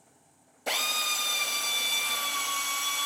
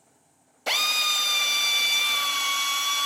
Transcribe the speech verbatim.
(no speech)